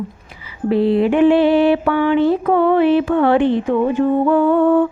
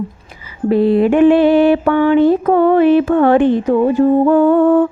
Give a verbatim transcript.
બેડલે પાણી કોઈ ભરી તો જુઓ,